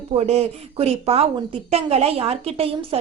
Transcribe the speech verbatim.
போடு. குறிப்பா உன் திட்டங்களை யார்கிட்டையும்